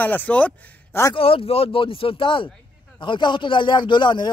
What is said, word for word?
מה לעשות? רק עוד ועוד ועוד ניסיון טל. אנחנו ניקח אותו לעלייה גדולה, נראה